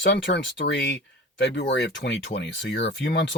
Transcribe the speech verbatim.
son turns three February of twenty twenty. So you're a few months